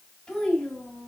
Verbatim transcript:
Buyur.